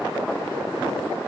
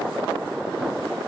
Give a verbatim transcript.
(no speech)